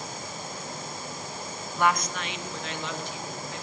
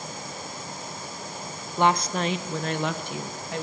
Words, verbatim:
Last night when I left you, I